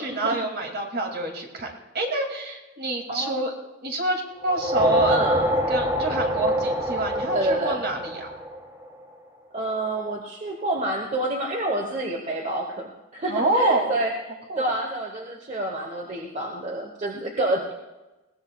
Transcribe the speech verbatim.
去，然后有买到票就会去看。哎，那你除、哦、你除了去过首尔跟就韩国几次外，你还有去过哪里啊？呃，我去过蛮多地方，因为我是一个背包客。哦，对对啊，所以我就是去了蛮多地方的，就是各